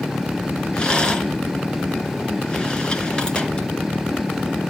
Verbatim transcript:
(no speech)